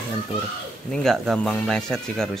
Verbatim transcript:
nyentur. Ini nggak gampang meleset sih kardus.